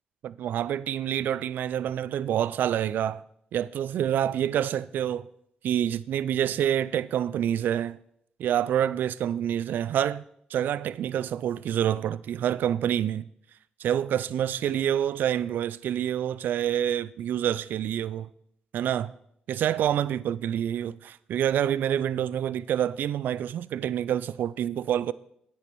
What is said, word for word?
But वहां पे team lead और टीम मैनेजर बनने में तो बहुत साल लगेगा। या तो फिर आप ये कर सकते हो कि जितनी भी जैसे टेक कंपनीज हैं या प्रोडक्ट बेस्ड कंपनीज हैं, हर जगह टेक्निकल सपोर्ट की ज़रूरत पड़ती है हर कंपनी में। चाहे वो कस्टमर्स के लिए हो, चाहे एम्प्लॉयज़ के लिए हो, चाहे यूज़र्स के लिए हो, है ना, या चाहे कॉमन पीपल के लिए ही हो। क्योंकि अगर अभी मेरे विंडोज़ में कोई दिक्कत आती है, मैं माइक्रोसॉफ्ट के टेक्निकल सपोर्ट टीम को कॉल कर